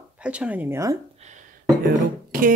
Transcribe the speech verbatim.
팔천 원이면 이렇게